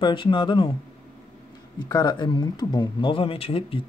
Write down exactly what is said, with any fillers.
perde nada não. E cara, é muito bom, novamente repito.